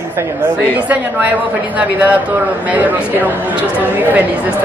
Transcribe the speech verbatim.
Feliz año nuevo. Feliz año nuevo, feliz Navidad a todos los medios, los quiero mucho, estoy muy feliz de estar